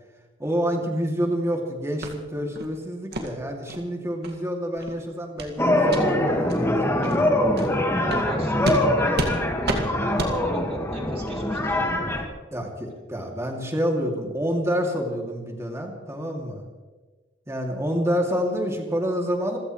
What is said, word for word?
O anki vizyonum yoktu. Gençlik, tecrübesizlik de. Yani şimdiki o vizyonla ben yaşasam belki... Ya, ki, ya ben şey alıyordum, on ders alıyordum bir dönem, tamam mı? Yani on ders aldığım için korona zamanı